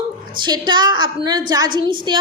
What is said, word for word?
সেটা আপনার যা জিনিস দেওয়া